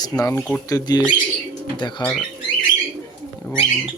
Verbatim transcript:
স্নান করতে দিয়ে দেখার এবং